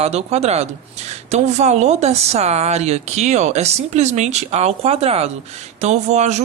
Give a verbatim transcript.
ao quadrado. Então, o valor dessa área aqui, ó, é simplesmente A ao quadrado. Então, eu vou ajustar